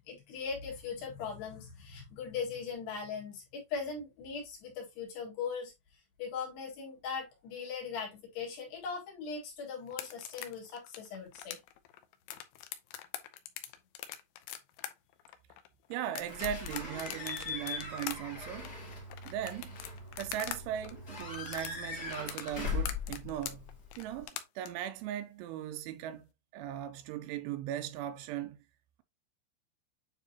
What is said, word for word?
It create a future problems, good decision balance. It present needs with the future goals, recognizing that delayed gratification. It often leads to the more sustainable success, I would say. Yeah, exactly. You have to mention nine points also. Then the satisfying to maximizing also the good ignore. You know, the maximize to seek an uh, absolutely to best option